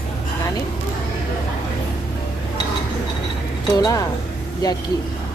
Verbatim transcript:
Nani? Tola de aquí.